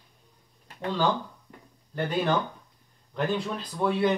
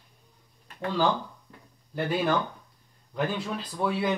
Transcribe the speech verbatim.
قلنا لدينا غادي نمشيو نحسبوا يو